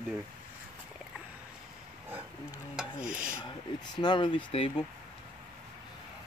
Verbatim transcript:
there. It's not really stable.